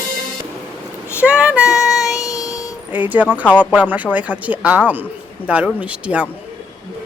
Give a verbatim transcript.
এই যে এখন খাওয়ার পর আমরা সবাই খাচ্ছি আম, দারুণ মিষ্টি আম।